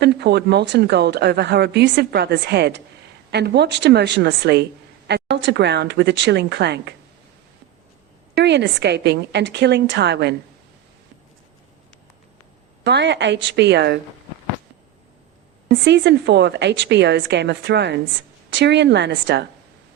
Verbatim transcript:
and poured molten gold over her abusive brother's head, and watched emotionlessly as he fell to ground with a chilling clank. Tyrion escaping and killing Tywin. Via H B O. In Season four of H B O's Game of Thrones, Tyrion Lannister,